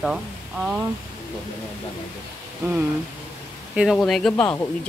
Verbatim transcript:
ito? 어. 음. 이런 거 내가 봐.